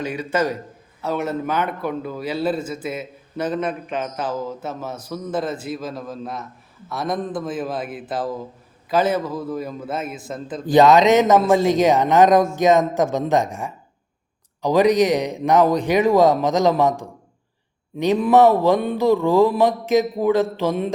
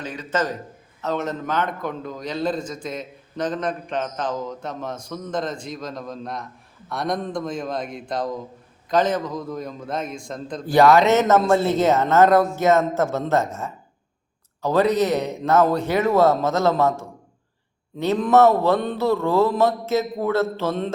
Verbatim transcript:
ಇರ್ತವೆ. ಅವುಗಳನ್ನು ಮಾಡಿಕೊಂಡು ಎಲ್ಲರ ಜೊತೆ ನಗುನಗ್ತಾ ತಾವು ತಮ್ಮ ಸುಂದರ ಜೀವನವನ್ನು ಆನಂದಮಯವಾಗಿ ತಾವು ಕಳೆಯಬಹುದು ಎಂಬುದಾಗಿ ಸಂತರ್ಪಣೆ. ಯಾರೇ ನಮ್ಮಲ್ಲಿಗೆ ಅನಾರೋಗ್ಯ ಅಂತ ಬಂದಾಗ ಅವರಿಗೆ ನಾವು ಹೇಳುವ ಮೊದಲ ಮಾತು, ನಿಮ್ಮ ಒಂದು ರೋಮಕ್ಕೆ ಕೂಡ ತೊಂದರೆ